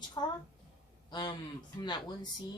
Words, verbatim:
Car? Um, from that one scene